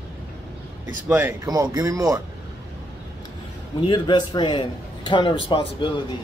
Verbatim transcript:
Explain. Come on, give me more. When you're the best friend, kind of responsibility